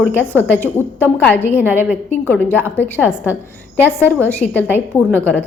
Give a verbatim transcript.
थोडक्यात स्वतःची उत्तम काळजी घेणाऱ्या व्यक्तींकडून ज्या अपेक्षा असतात त्या सर्व शीतलताई पूर्ण करत